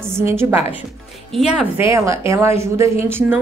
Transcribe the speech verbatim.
partezinha de baixo. E a vela, ela ajuda a gente não